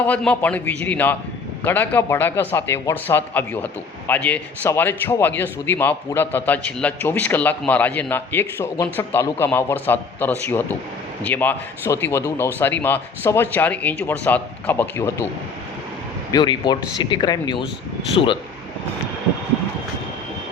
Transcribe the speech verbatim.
અમદાવાદમાં પણ વીજળીના કડાકા ભડાકા સાથે વરસાદ આવ્યો હતો। આજે સવારે છ વાગ્યા સુધીમાં પૂરા થતાં છેલ્લા ચોવીસ કલાકમાં રાજ્યના એકસો ઓગણસઠ તાલુકામાં વરસાદ તરસ્યો હતો, જેમાં સૌથી વધુ નવસારીમાં સવા ચાર ઇંચ વરસાદ ખાબક્યો હતો। Bureau report, city crime news, Surat.